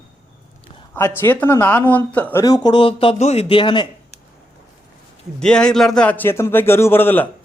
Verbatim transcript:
ಆ ಚೇತನ ನಾನು ಅಂತ ಅರಿವು ಕೊಡುವಂಥದ್ದು ಈ ದೇಹನೇ. ಈ ದೇಹ ಇರಲಾರ್ದೆ ಆ ಚೇತನದ ಬಗ್ಗೆ ಅರಿವು ಬರೋದಿಲ್ಲ.